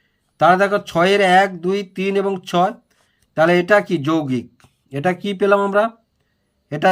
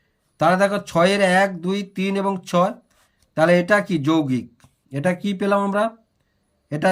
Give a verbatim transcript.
তাহলে দেখো ছয়ের এক দুই তিন এবং ছয়, তাহলে এটা কি যৌগিক। এটা কি পেলাম আমরা, এটা